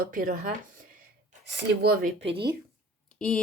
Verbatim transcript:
пирога, сливовий пиріг. І